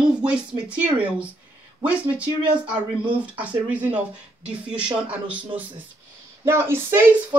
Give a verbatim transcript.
remove waste materials. Waste materials are removed as a reason of diffusion and osmosis. Now it says for